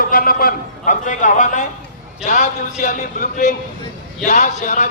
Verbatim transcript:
लोकांना पण आमचं एक आव्हान आहे, ज्या दिवशी आम्ही ब्लूप्रिंट या शहरात